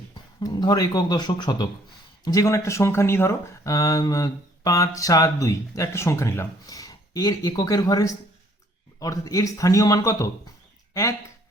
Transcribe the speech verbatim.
ধরো একক দশক শতক, যে কোনো একটা সংখ্যা নিয়ে ধরো পাঁচ সাত দুই একটা সংখ্যা নিলাম, এর এককের ঘরে অর্থাৎ এর স্থানীয় মান কত? এক।